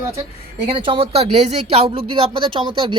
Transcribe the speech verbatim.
আছেন এখানে চমৎকার গ্লেজে একটি আউটলুক দিবে আপনাদের, চমৎকার